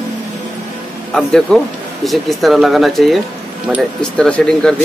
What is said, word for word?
अब देखो इसे किस तरह लगाना चाहिए। मैंने इस तरह सेटिंग कर दी।